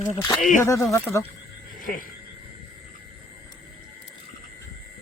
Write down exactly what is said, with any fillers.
দাও দাও দাও দাও